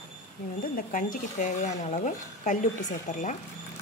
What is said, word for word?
இது வந்து இந்த கஞ்சிக்கு தேவையான அளவு கல்லுப்பு சேர்த்துடலாம்.